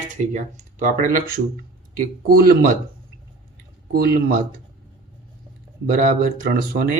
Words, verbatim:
થઈ ગયા. તો આપણે લખશું કે કુલ મત કુલ મત બરાબર ત્રણસો ને